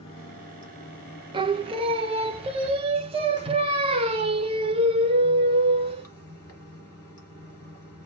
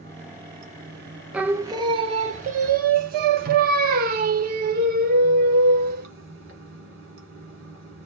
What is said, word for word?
I'm gonna be so bright on you.